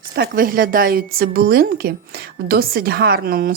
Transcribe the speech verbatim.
Ось так виглядають цибулинки в досить гарному